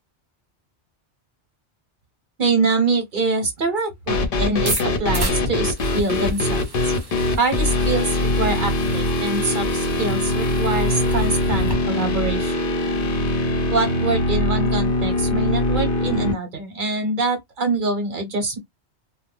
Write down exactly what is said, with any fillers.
Dynamic is the right word and it applies to skill themselves. Hard skills require update and soft skills requires constant collaboration. What worked in one context may not work in another, and that ongoing adjustment